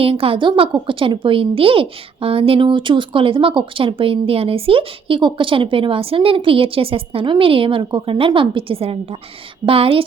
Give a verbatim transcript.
ఏం కాదు మా కుక్క చనిపోయింది, నేను చూసుకోలేదు, మా కుక్క చనిపోయింది అనేసి ఈ కుక్క చనిపోయిన వాసన నేను క్లియర్ చేసేస్తాను, మీరు ఏమనుకోకుండా అని పంపించేశారంట. భార్య